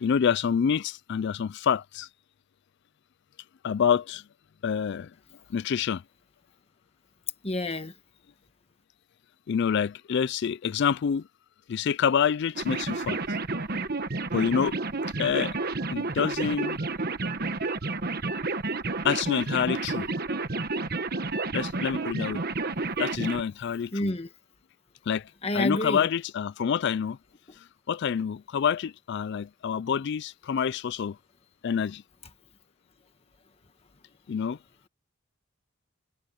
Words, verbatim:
You know, there are some myths and there are some facts about uh, nutrition. Yeah. You know, like let's say example, they say carbohydrates makes you fat, but you know, uh, it doesn't. That's not entirely true. Let's let me put it that way. That is not entirely true. Mm, Like I I know agree. carbohydrates are, from what I know, what I know, carbohydrates are like our body's primary source of energy. You know,